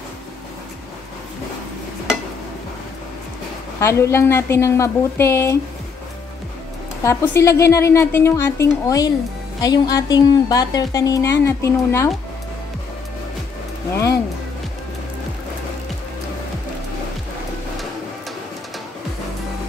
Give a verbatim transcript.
Halo lang natin ng mabuti. Tapos ilagay na rin natin yung ating oil. Ay, yung ating butter kanina na tinunaw. Yan.